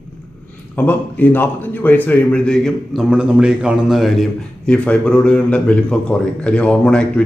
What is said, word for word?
അപ്പം ഈ നാൽപ്പത്തഞ്ച് വയസ്സ് കഴിയുമ്പോഴത്തേക്കും നമ്മൾ നമ്മൾ ഈ കാണുന്ന കാര്യം ഈ ഫൈബ്രോയിഡുകളുടെ വലിപ്പം കുറയും. കാര്യം ഹോർമോൺ ആക്ടിവിറ്റി